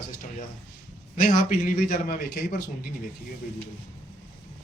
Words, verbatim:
System ਜਿਹਾ ਨਹੀਂ। ਹਾਂ ਪਿਛਲੀ ਵਾਰੀ ਚੱਲ ਮੈਂ ਵੇਖਿਆ ਸੀ ਪਰ ਸੁਣਦੀ ਨਹੀਂ ਵੇਖੀ ਪਿਛਲੀ ਵਾਰੀ।